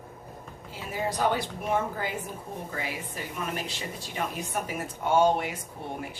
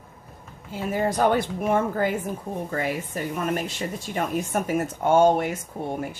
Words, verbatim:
And there's always warm grays and cool grays, so you want to make sure that you don't use something that's always cool. Make